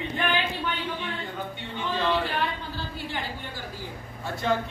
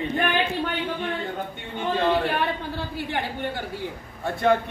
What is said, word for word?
पंद्रह तरीक दिहाड़े पूरे कर दिए। अच्छा